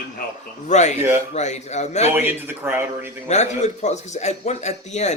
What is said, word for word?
didn't help them. Right, yeah. right. Uh, Matthew, Going into the crowd or anything like Matthew that. Matthew would, because at, one, at the end,